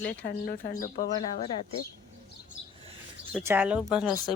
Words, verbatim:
એટલે ઠંડુ ઠંડુ પવન આવે રાતે. તો ચાલો પણ રસોઈ